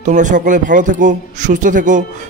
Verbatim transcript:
তোমরা সকলে ভালো থেকো, সুস্থ থেকো।